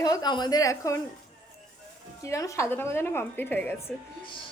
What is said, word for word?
হোক আমাদের এখন কি জানো সাজানো বাজানো কমপ্লিট হয়ে গেছে।